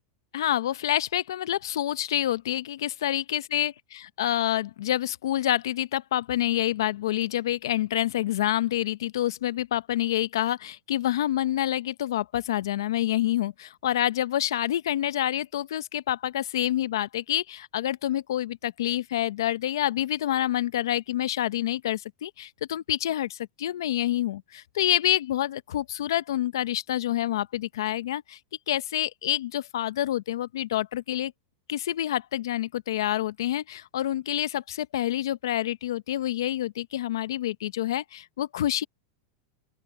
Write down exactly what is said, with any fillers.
हाँ, वो फ्लैशबैक में मतलब सोच रही होती है कि किस तरीके से अ, जब स्कूल जाती थी तब पापा ने यही बात बोली, जब एक एंट्रेंस एग्ज़ाम दे रही थी तो उसमें भी पापा ने यही कहा कि वहाँ मन ना लगे तो वापस आ जाना, मैं यहीं हूँ। और आज जब वो शादी करने जा रही है तो भी उसके पापा का सेम ही बात है कि अगर तुम्हें कोई भी तकलीफ़ है, दर्द है या अभी भी तुम्हारा मन कर रहा है कि मैं शादी नहीं कर सकती, तो तुम पीछे हट सकती हो, मैं यहीं हूँ। तो ये भी एक बहुत खूबसूरत उनका रिश्ता जो है वहाँ पे दिखाया गया कि कैसे एक जो फादर होते हैं वो अपनी डॉटर के लिए किसी भी हद तक जाने को तैयार होते हैं और उनके लिए सबसे पहली जो प्रायोरिटी होती है वो यही होती है कि हमारी बेटी जो है वो खुशी